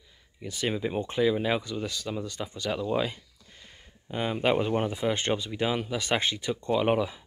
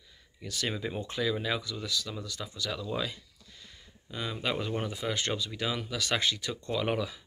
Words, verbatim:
You can see them a bit more clearer now because all this, some of the stuff was out of the way. Um, that was one of the first jobs we done. That's actually took quite a lot of